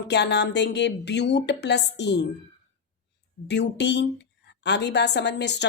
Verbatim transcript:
क्या नाम देंगे, ब्यूट प्लस ईन, ब्यूटीन। आगे बात समझ में,